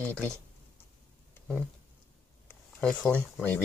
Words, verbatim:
maybe. Hmm? Hopefully, maybe.